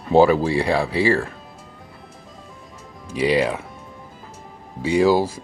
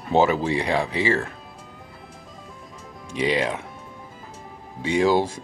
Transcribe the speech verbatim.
What do we have here? Yeah, bills